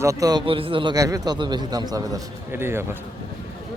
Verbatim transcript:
যত পরিচিত লোক আসবে তত বেশি দাম চাবে, দর্শক এটাই ব্যাপার।